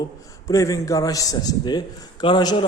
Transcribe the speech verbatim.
Bu evin qaraj hissəsidir. Qarajlar